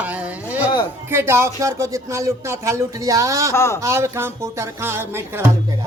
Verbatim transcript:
के डॉक्टर को जितना लूटना था लूट लिया। हाँ। अब कंप्यूटर का मेडिकल वाला लूटेगा।